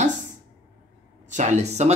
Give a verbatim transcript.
चालीस। समझ